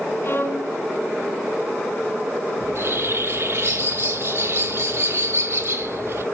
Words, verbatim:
(no speech)